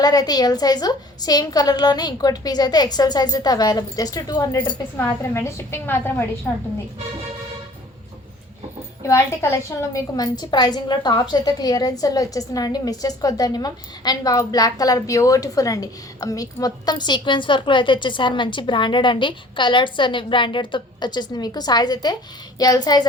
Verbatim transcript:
Colour అయితే L size, same కలర్లోనే ఇంకోటి పీస్ అయితే ఎక్సెల్ సైజ్ అయితే available. Just two hundred rupees మాత్రమే అండి, షిప్పింగ్ మాత్రం అడిషనల్ ఉంటుంది. ఇవాళ కలెక్షన్లో మీకు మంచి ప్రైజింగ్లో టాప్స్ అయితే క్లియరెన్స్లో వచ్చేస్తున్నాయి అండి, మిస్ చేసుకోవద్దండి మ్యామ్. అండ్ వా బ్లాక్ కలర్ బ్యూటిఫుల్ అండి, మీకు మొత్తం సీక్వెన్స్ వర్క్లో అయితే వచ్చేసారి, మంచి బ్రాండెడ్ అండి, కలర్స్ అనే బ్రాండెడ్తో వచ్చేసింది. మీకు సైజ్ అయితే ఎల్ సైజ్